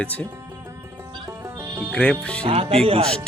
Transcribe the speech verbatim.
Grape শিল্পী গোষ্ঠী।